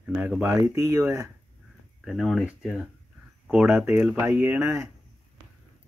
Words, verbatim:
इन्ना बाली धी होया कन्नै हुण इस च कौड़ा तेल पाइयै ना